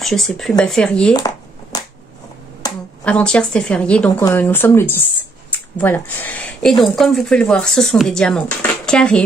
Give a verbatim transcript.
je sais plus, bah férié. Avant-hier c'était férié, donc euh, nous sommes le dix. Voilà. Et donc, comme vous pouvez le voir, ce sont des diamants carrés.